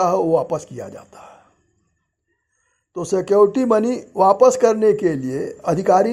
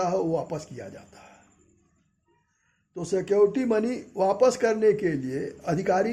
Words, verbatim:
है वो वापस किया जाता है। तो सिक्योरिटी मनी वापस करने के लिए अधिकारी